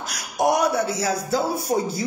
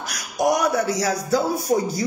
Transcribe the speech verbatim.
all that he has done for you